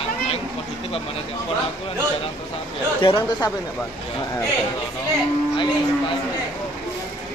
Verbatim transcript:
positif apa mana sih? Orang aku kan jarang tersampaikan. Jarang tersampaikan, Pak. Ya.